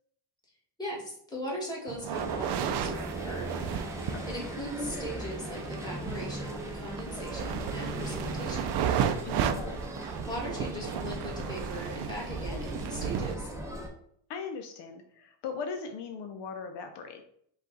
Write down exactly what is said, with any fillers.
Yes, the water cycle is how molecules form on Earth. It includes stages like evaporation, condensation, and precipitation. Water changes from liquid to vapor and back again in these stages. I understand. But what does it mean when water evaporates?